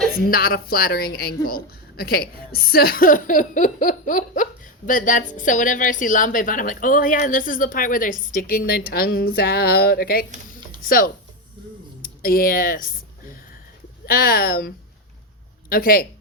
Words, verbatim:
It's not a flattering angle. Okay, so, but that's, so whenever I see lambe ban, I'm like, oh yeah, and this is the part where they're sticking their tongues out, okay? So, yes. Um, okay.